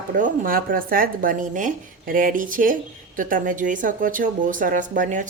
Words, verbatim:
આપણો મહાપ્રસાદ બનીને રેડી છે। તો તમે જોઈ શકો છો બહુ સરસ બન્યો